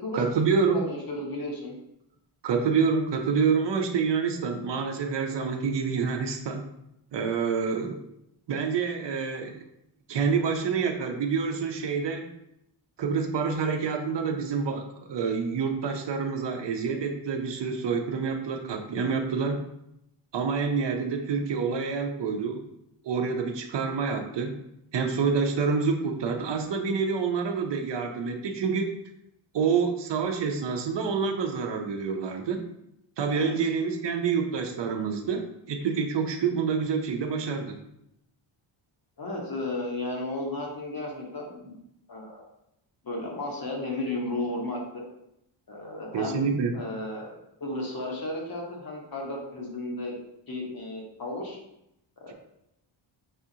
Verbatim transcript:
Katılıyorum. Başladık biliyorsun. Katılıyorum, katılıyorum ama işte Yunanistan maalesef her zamanki gibi Yunanistan. Ee, bence e, kendi başını yakar. Biliyorsun şeyde Kıbrıs Barış Harekatı'nda da bizim ba- e, yurttaşlarımıza eziyet ettiler, bir sürü soykırım yaptılar, katliam yaptılar. Ama en nihayetinde Türkiye olaya el koydu. Oraya da bir çıkarma yaptı. Hem soydaşlarımızı kurtardı. Aslında bir nevi onlara da, da yardım etti. Çünkü o savaş esnasında onlar da zarar görüyorlardı. Tabii önceliğimiz kendi yurttaşlarımızdı. E, Türkiye çok şükür bunu da güzel bir şekilde başardı. Evet, e, yani o zaten gerçekten e, böyle masaya demir yumruğu vurmaktı. E, Hem e, Kesinlikle. Kıbrıs Barış Harekatı hem Kardak krizindeki e, tavır